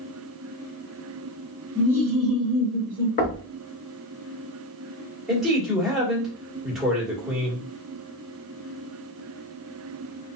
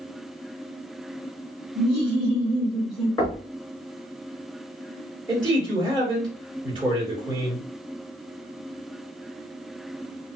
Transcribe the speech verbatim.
"Indeed you haven't," retorted the Queen.